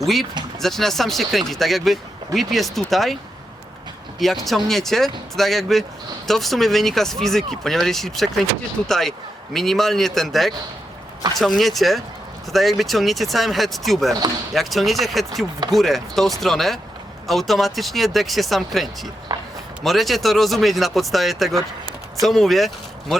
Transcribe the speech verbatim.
whip zaczyna sam się kręcić, tak jakby whip jest tutaj i jak ciągniecie, to tak jakby to w sumie wynika z fizyki, ponieważ jeśli przekręcicie tutaj minimalnie ten dek i ciągniecie, to tak jakby ciągniecie całym head tube'em. Jak ciągniecie head tube w górę, w tą stronę, automatycznie dek się sam kręci. Możecie to rozumieć na podstawie tego, co mówię.